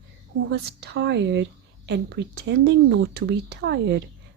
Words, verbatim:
who was tired and pretending not to be tired